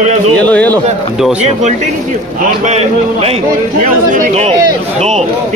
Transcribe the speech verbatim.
ये लो ये लो दो सौ नहीं दो दो दो